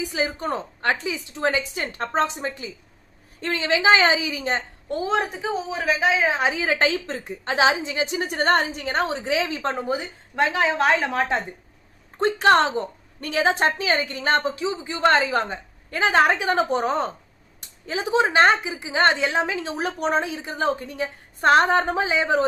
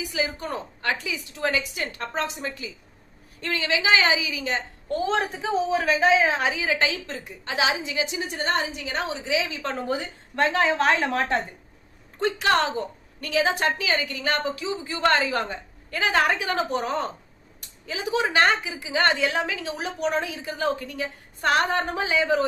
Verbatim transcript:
இருக்கணும் at least to an extent approximately. இவங்க வெங்காயம் அரியுறீங்க, ஒவ்வொருத்துக்கு ஒவ்வொரு வெங்காயம் அரியுற டைப் இருக்கு. அது அரிஞ்சிங்க சின்ன சின்னதா அரிஞ்சிங்கன்னா ஒரு கிரேவி பண்ணும்போது வெங்காயம் வாயில மாட்டாது, குயிக்கா ஆகும். நீங்க ஏதாவது சட்னி அரைக்கிறீங்களா, அப்ப கியூப் கியூபா அரைவாங்க, ஏன்னா அது அரைக்க தானே போறோம். எல்லாத்துக்கும் ஒரு நாக் இருக்குங்க, அது எல்லாமே நீங்க உள்ள போனோன்னு இருக்கிறதுல ஓகே. நீங்க சாதாரணமா லேபர்